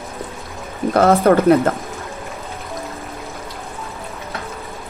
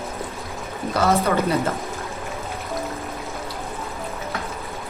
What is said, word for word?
కాస్త ఉడకనిద్దాం.